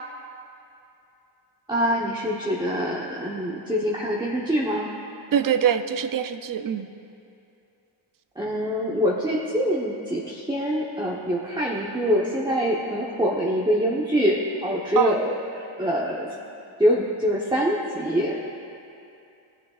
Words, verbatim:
啊，你是指的嗯最近看的电视剧吗？对对对，就是电视剧，嗯。嗯，我最近几天呃有看一个现在很火的一个英剧，然后只哦。有呃只有就是三集，